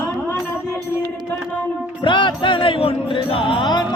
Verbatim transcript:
மனதில் இருக்கணும் பிரார்த்தனை ஒன்றுதான்.